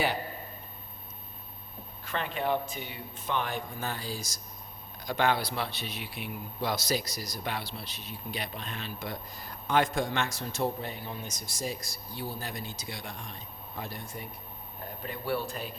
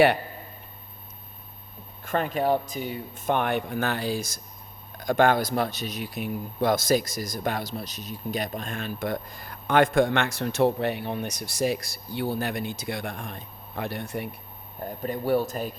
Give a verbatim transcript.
Yeah. Crank it up to five, and that is about as much as you can, well, six is about as much as you can get by hand, but I've put a maximum torque rating on this of six. You will never need to go that high, I don't think, uh, but it will take